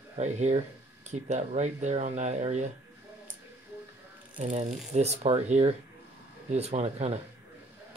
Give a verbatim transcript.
right here. Keep that right there on that area. And then this part here, you just want to kind of